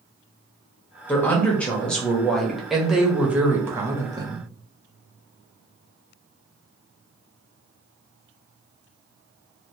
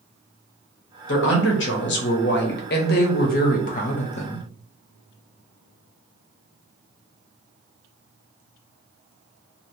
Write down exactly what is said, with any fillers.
Their underjaws were white, and they were very proud of them.